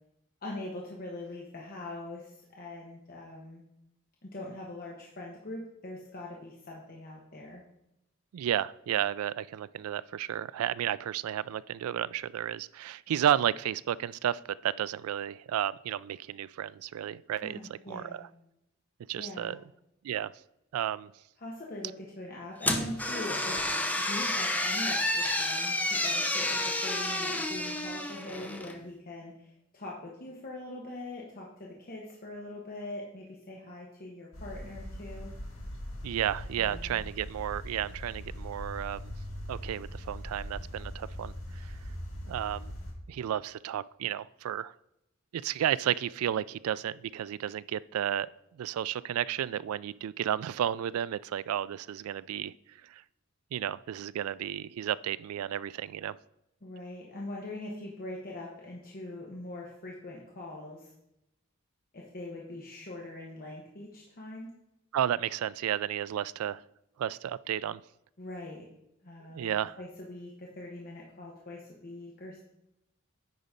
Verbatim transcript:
unable to really leave the house and um, don't have a large friend group, there's got to be something out there. Yeah, yeah, I bet I can look into that for sure. I, I mean, I personally haven't looked into it, but I'm sure there is. He's on like Facebook and stuff, but that doesn't really, um, you know, make you new friends, really, right? It's Oh, like more, uh, yeah, it's just the, yeah. yeah, um, Possibly look into an app. I know too, if you have any extra time to benefit with a thirty minute Zoom call to him where he can talk with you for a little bit, talk to the kids for a little bit, maybe say hi to your partner too. yeah, yeah. Trying to get more, yeah, I'm trying to get more um, okay with the phone time. That's been a tough one. Um, he loves to talk, you know, for it's it's like you feel like he doesn't because he doesn't get the the social connection that when you do get on the phone with him, it's like, oh, this is gonna be, you know, this is gonna be he's updating me on everything, you know. Right. I'm wondering if you break it up into more frequent calls, if they would be shorter in length each time. Oh, that makes sense. Yeah, then he has less to less to update on. Right. Uh, like Yeah. twice a week, a thirty minute call twice a week or